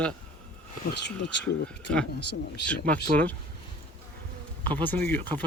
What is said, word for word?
Bak şurada çıkıyor. Tamam, çıkmakta olan kafasını kafasını